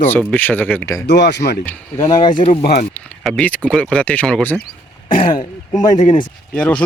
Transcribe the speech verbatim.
চব্বিশ শতক একটা দোআঁশ মাটি। এটা লাগাইছে রূপবান। আর বীজ কোথা থেকে সংগ্রহ করছে? কোম্পানি থেকে নিয়েছে। এর ওষুধ